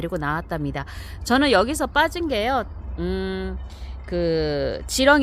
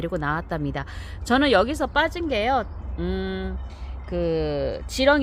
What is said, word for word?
그리고 나왔답니다. 저는 여기서 빠진 게요. 음, 그 지렁이